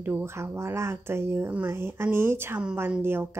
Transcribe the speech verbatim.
ดูค่ะว่ารากจะเยอะไหมอันนี้ชำวันเดียวกัน